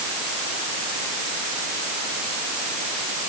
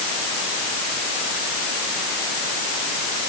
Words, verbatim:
(no speech)